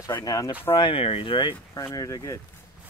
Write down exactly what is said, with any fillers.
right now, and the primaries, right? Primaries are good.